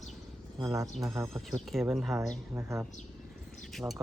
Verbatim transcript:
มารัดนะครับกับชุดเคเบิลไทยนะครับแล้วก็